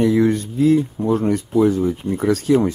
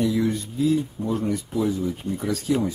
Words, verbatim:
ю эс би можно использовать микросхемы.